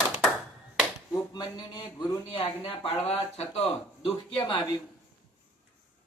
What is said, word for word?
ઉપમન્યુને ગુરુની આજ્ઞા પાળવા છતાં દુઃખ કેમ આવ્યું?